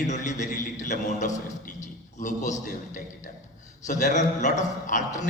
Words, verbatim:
only very little amount of F T G, glucose they will take it up. So there are a lot of alternate